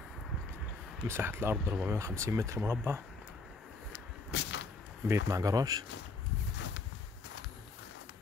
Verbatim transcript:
مساحة الأرض أربعمية وخمسين متر مربع، بيت مع جراج.